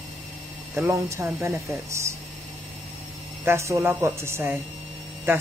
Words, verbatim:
the long-term benefits. That's all I've got to say.